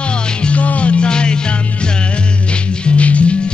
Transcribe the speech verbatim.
(no speech)